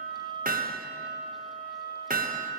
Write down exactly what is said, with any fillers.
(no speech)